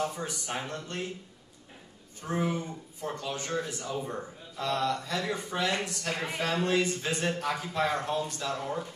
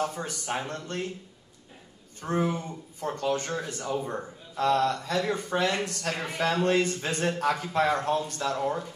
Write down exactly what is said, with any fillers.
suffers silently through foreclosure is over. Uh, have your friends, have your families visit occupy our homes dot org.